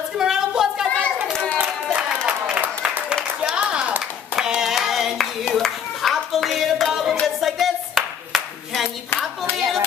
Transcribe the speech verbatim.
Let's give a round of applause, guys. Good job. And you pop a little bubble just like this. Can you pop a little